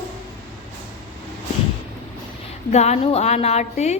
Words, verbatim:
గాను ఆనాటి